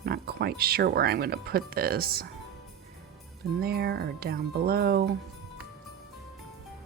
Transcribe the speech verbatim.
Not quite sure where I'm going to put this. Up in there or down below.